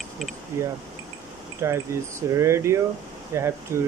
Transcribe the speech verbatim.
So yeah, type is radio. You have to